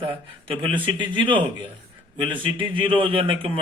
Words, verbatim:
तो velocity zero हो गया। वेलोसिटी जीरो हो जाने के